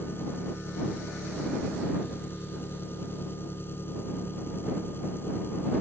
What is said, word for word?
(no speech)